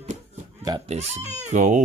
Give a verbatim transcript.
Got this gold.